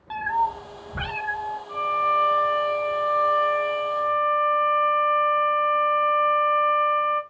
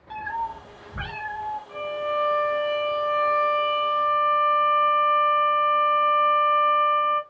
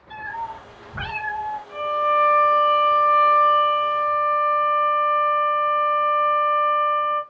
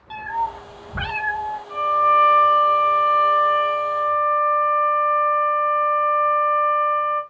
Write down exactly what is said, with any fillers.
(no speech)